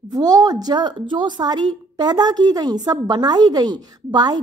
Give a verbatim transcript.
वो ज, जो सारी पैदा की गई, सब बनाई गई बाय